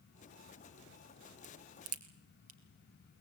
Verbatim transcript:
(no speech)